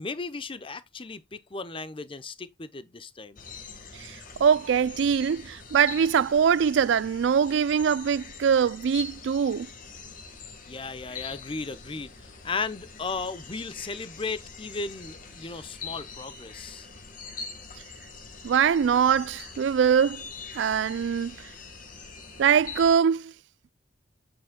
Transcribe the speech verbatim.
Maybe we should actually pick one language and stick with it this time. Okay, deal. But we support each other. No giving a big uh, week too. Yeah, yeah, yeah. Agreed, agreed. And uh, we'll celebrate even, you know, small progress. Why not? We will. And like um,